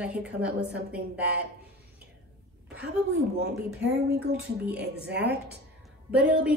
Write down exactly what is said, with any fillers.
I could come up with something that probably won't be periwinkle to be exact, but it'll be